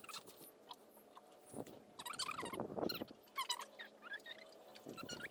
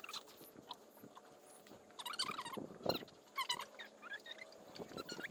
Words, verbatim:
(no speech)